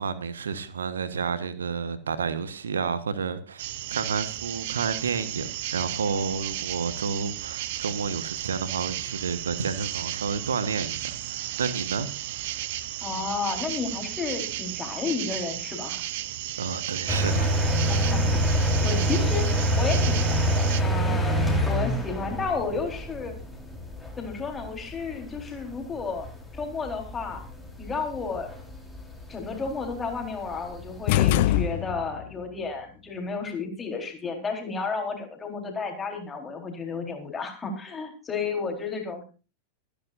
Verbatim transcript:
话，没事喜欢在家这个打打游戏啊，或者看看书、看看电影。然后如果周周末有时间的话，会去这个健身房稍微锻炼一下。那你呢？哦，那你还是挺宅的一个人是吧？啊，对。我其实我也挺宅的，呃，我喜欢，但我又是怎么说呢？我是就是如果周末的话，你让我整个周末都在外面玩，我就会觉得有点就是没有属于自己的时间。但是你要让我整个周末都待在家里呢，我又会觉得有点无聊。所以我就是那种